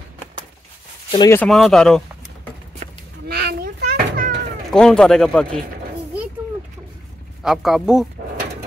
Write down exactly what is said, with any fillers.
चलो ये सामान उतारो। मैं नहीं उतारता। कौन उतारेगा बाकी? ये तुम। आप काबू।